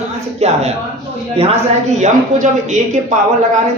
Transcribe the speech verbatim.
यहाँ से क्या आया, यहाँ से आया कि यम को जब ए के पावर लगा रहे